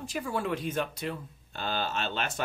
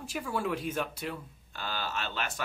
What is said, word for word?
Don't you ever wonder what he's up to? Uh, I, last